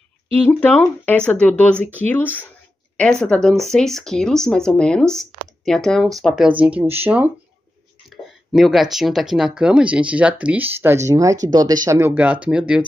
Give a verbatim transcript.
E então, essa deu doze quilos, essa tá dando seis quilos, mais ou menos. Tem até uns papelzinhos aqui no chão. Meu gatinho tá aqui na cama, gente, já triste, tadinho. Ai, que dó deixar meu gato, meu Deus.